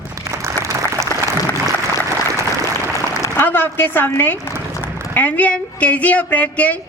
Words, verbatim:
अब आपके सामने एम वी एम के जी एफ प्रेप के